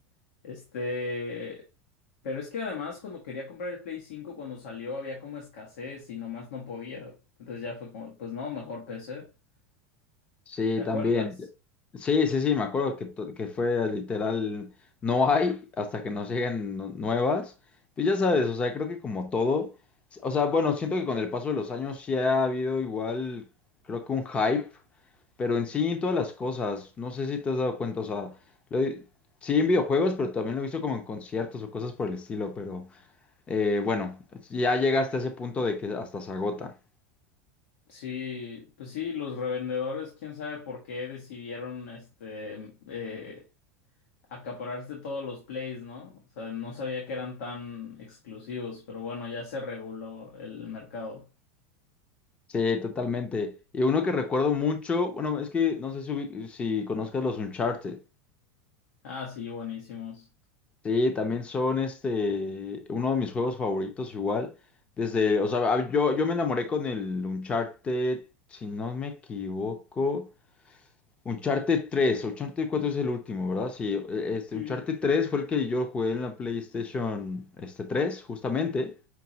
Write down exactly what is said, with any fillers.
Este, pero es que además cuando quería comprar el Play cinco cuando salió había como escasez y nomás no podía. Entonces ya fue como, pues no, mejor P C. ¿Te Sí, también. acuerdas? Sí, sí, sí, me acuerdo que, to- que fue literal, no hay hasta que nos lleguen nu- nuevas. Pues ya sabes, o sea, creo que como todo, o sea, bueno, siento que con el paso de los años sí ha habido igual, creo que un hype, pero en sí todas las cosas, no sé si te has dado cuenta, o sea, lo he- sí en videojuegos, pero también lo he visto como en conciertos o cosas por el estilo, pero eh, bueno, ya llega hasta ese punto de que hasta se agota. Sí, pues sí, los revendedores, quién sabe por qué decidieron este eh, acapararse todos los plays, ¿no? O sea, no sabía que eran tan exclusivos, pero bueno, ya se reguló el mercado. Sí, totalmente. Y uno que recuerdo mucho, bueno, es que no sé si, ubi- si conozcas los Uncharted. Ah, sí, buenísimos. Sí, también son este, uno de mis juegos favoritos igual. Desde, o sea, a- yo, yo me enamoré con el Uncharted, si no me equivoco. Uncharted tres, Uncharted cuatro es el último, ¿verdad? Sí, e- este Sí. Uncharted tres fue el que yo jugué en la PlayStation este, tres, justamente.